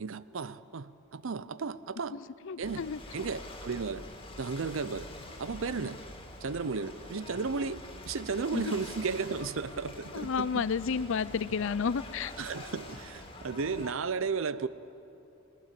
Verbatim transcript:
எங்க அப்பா, "அப்பா, அப்பா, அப்பா, அப்பா ஏங்க, எங்க?" அப்படின்னுவாரு. "இதோ அங்க இருக்காரு பாரு." "அப்பா பேர் என்ன?" "சந்திரமௌலி." "மிஸ்டர் சந்திரமௌலி, மிஸ்டர் சந்திரமௌலி" அப்படின்னு கேட்க ஆரம்பிச்சுருவாரு அவரு. ஆமா. அந்த சீன் பார்த்திருக்கேன் நானும். அது நாளடைவில இப்போ